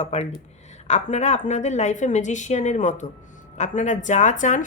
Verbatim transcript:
Properly. আপনারা আপনাদের লাইফে ম্যাজিশিয়ানের মতো, আপনারা যা চান